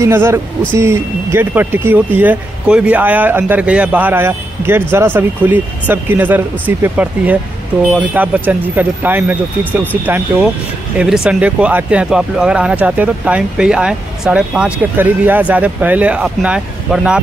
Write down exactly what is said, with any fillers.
नज़र उसी गेट पर टिकी होती है। कोई भी आया, अंदर गया, बाहर आया, गेट ज़रा सा भी खुली, सबकी नज़र उसी पे पड़ती है। तो अमिताभ बच्चन जी का जो टाइम है, जो फिक्स है, उसी टाइम पे वो एवरी संडे को आते हैं। तो आप लोग अगर आना चाहते हैं तो टाइम पे ही आएँ, साढ़े पाँच के करीब ही आए, ज़्यादा पहले अपना आए, वरना